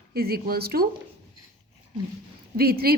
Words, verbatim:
is equals to V three